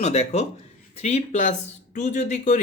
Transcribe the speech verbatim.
দেখো three plus two যদি করি